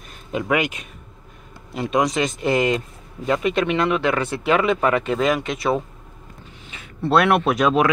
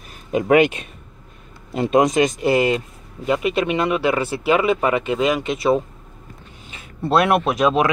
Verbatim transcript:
el brake. Entonces eh, ya estoy terminando de resetearle para que vean qué show. Bueno, pues ya borré